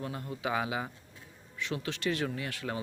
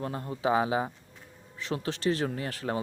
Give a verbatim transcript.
সুবহানাহু তাআলা সন্তুষ্টির জন্যই আসলে